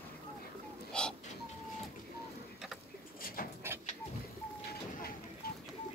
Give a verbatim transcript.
(no speech)